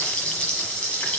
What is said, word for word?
(no speech)